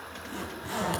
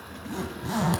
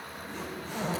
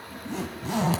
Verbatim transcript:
(no speech)